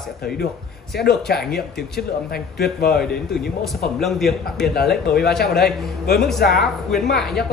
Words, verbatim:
sẽ thấy được, sẽ được trải nghiệm tiếng chất lượng âm thanh tuyệt vời đến từ những mẫu sản phẩm lâng tiếng, đặc biệt là Lexus bảy ba trăm ở đây với mức giá khuyến mại nhé.